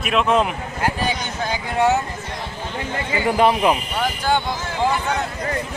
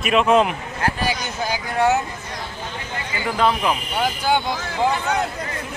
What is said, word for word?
কি রকম কিন্তু দাম কম।